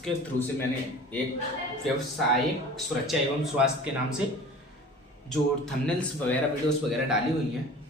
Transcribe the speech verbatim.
के थ्रू से मैंने एक व्यवसायिक सुरक्षा एवं स्वास्थ्य के नाम से जो थंबनेल्स वगैरह वीडियोस वगैरह डाली हुई हैं